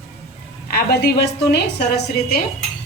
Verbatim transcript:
આ બધી વસ્તુને સરસ રીતે